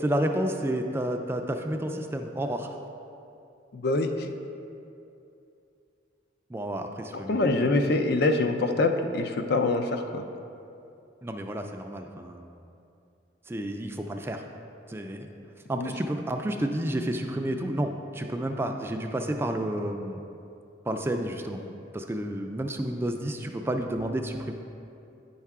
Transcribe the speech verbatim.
C'est la réponse, c'est tu as fumé ton système. Au revoir. Bah oui. Bon, voilà, après sur Par contre, une moi, j'ai jamais fait et là, j'ai mon portable et je peux pas vraiment le faire, quoi. non, mais voilà, c'est normal, enfin, c'est il faut pas le faire. C'est en plus, tu peux en plus, je te dis: «J'ai fait supprimer et tout». Non, tu peux même pas. J'ai dû passer par le par le C N I justement. Parce que même sous Windows dix, tu peux pas lui demander de supprimer.